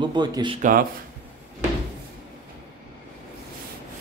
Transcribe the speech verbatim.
Глубокий шкаф.